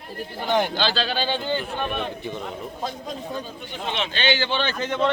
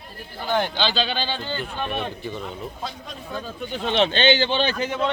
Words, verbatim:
বিক্রি করা হলো। এই যে বড় এই যে বড়